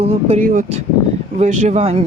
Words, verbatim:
Було період виживання.